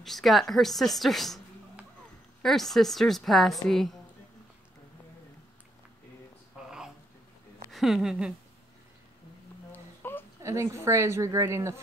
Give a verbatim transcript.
She's got her sister's, her sister's passy. I think Freya's regretting the